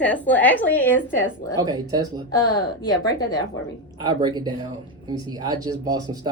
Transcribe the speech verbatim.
Tesla. Actually, it is Tesla. Okay, Tesla. Uh, yeah, break that down for me. I'll break it down. Let me see. I just bought some stock.